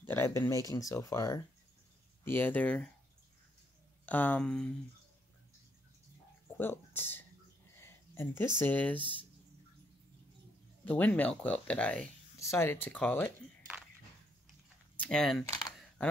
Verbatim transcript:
that I've been making so far. The other um, quilt. And this is the windmill quilt that I decided to call it. And